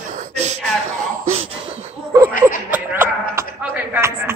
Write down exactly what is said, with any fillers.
At all. Okay, guys.